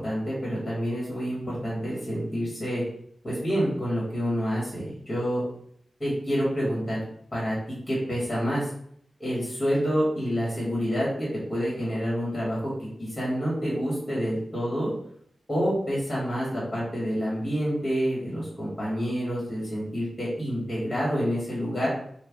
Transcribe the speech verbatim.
importante, pero también es muy importante sentirse, pues, bien con lo que uno hace. Yo te quiero preguntar, para ti, ¿qué pesa más? ¿El sueldo y la seguridad que te puede generar un trabajo que quizá no te guste del todo? ¿O pesa más la parte del ambiente, de los compañeros, del sentirte integrado en ese lugar?